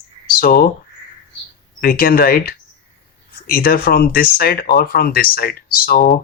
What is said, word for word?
So we can write either from this side or from this side. So